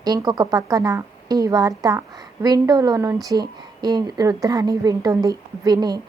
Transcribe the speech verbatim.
ఇంకొక పక్కన ఈ వార్త విండోలో నుంచి ఈ రుద్రాణి వింటుంది. విని